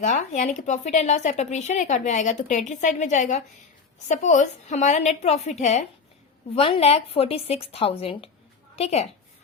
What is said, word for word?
यानी कि profit and loss after precious record में आएगा तो क्रेडिट साइड में जाएगा। सपोज हमारा नेट प्रॉफिट है one lakh forty six thousand, ठीक है,